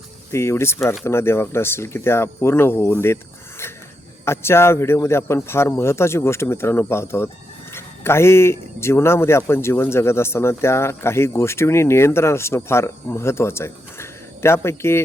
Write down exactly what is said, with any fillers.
ती एवढीच प्रार्थना देवाकडे असेल की त्या पूर्ण होऊन देत. आजच्या व्हिडिओमध्ये आपण फार महत्त्वाची गोष्ट मित्रांनो पाहत आहोत. काही जीवनामध्ये आपण जीवन जगत असताना त्या काही गोष्टींनी नियंत्रण असणं फार महत्त्वाचं आहे. त्यापैकी